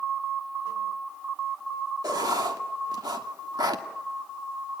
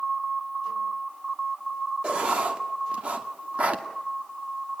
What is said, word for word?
(no speech)